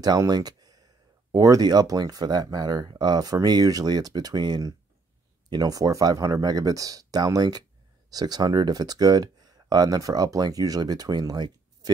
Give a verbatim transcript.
downlink or the uplink for that matter. Uh, for me, usually it's between, you know, four or five hundred megabits downlink, six hundred if it's good. Uh, and then for uplink, usually between like